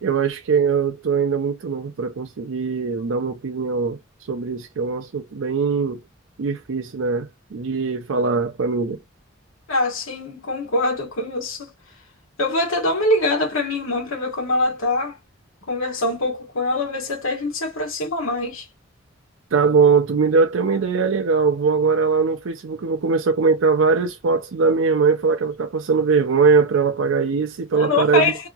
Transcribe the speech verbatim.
Eu acho que eu estou ainda muito novo para conseguir dar uma opinião sobre isso, que é um assunto bem difícil, né, de falar à família. Ah, sim, concordo com isso. Eu vou até dar uma ligada pra minha irmã pra ver como ela tá, conversar um pouco com ela, ver se até a gente se aproxima mais. Tá bom, tu me deu até uma ideia legal. Vou agora lá no Facebook e vou começar a comentar várias fotos da minha irmã e falar que ela tá passando vergonha para ela pagar isso e para ela Não parar de. faz